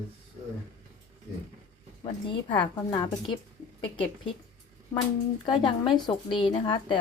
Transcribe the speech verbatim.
วันนี้ผ่าความหนาไปเก็บไปเก็บพริกมันก็ยังไม่สุกดีนะคะแต่